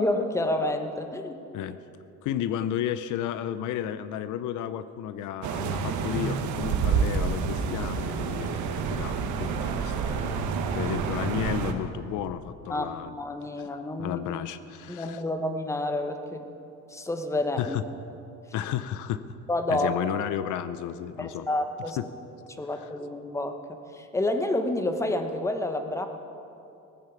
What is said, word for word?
chiaramente. Eh, quindi quando riesce da, magari ad andare proprio da qualcuno che ha fatto io, non parleva, lo gestiamo, l'agnello è molto buono fatto ah, mia, non alla brace. Non me lo nominare perché sto svenendo. eh, siamo in orario pranzo, sì, lo so. Esatto, sì, ci ho fatto in bocca. E l'agnello quindi lo fai anche quello alla brace?